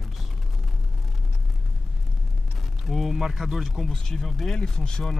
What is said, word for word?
O marcador de combustível dele funciona